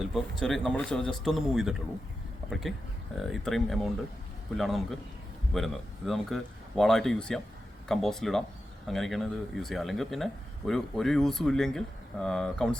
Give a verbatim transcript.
ചിലപ്പോൾ ചെറിയ നമ്മൾ ജസ്റ്റ് ഒന്ന് മൂവ് ചെയ്തിട്ടുള്ളൂ, അപ്പോഴേക്ക് ഇത്രയും എമൗണ്ട് പുല്ലാണ് നമുക്ക് വരുന്നത്. ഇത് നമുക്ക് വളമായിട്ട് യൂസ് ചെയ്യാം, കമ്പോസ്റ്റിലിടാം, അങ്ങനെയൊക്കെയാണ് ഇത് യൂസ് ചെയ്യുക. അല്ലെങ്കിൽ പിന്നെ ഒരു ഒരു യൂസും ഇല്ലെങ്കിൽ കൗൺസിൽ